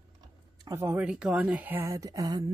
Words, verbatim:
I've already gone ahead and